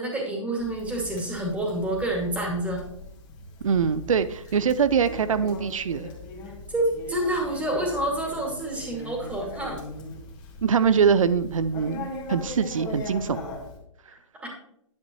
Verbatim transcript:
那个荧幕上面就显示很多很多个人站着。嗯，对，有些特地还开到墓地去的。真的，我觉得为什么要做这种事情，好可怕。他们觉得很很很刺激，很惊悚。